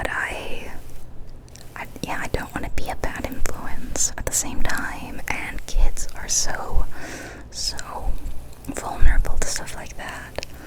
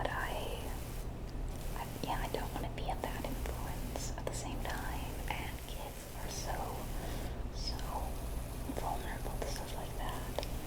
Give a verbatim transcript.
but I, I yeah, I don't want to be a bad influence at the same time, and kids are so, so vulnerable to stuff like that.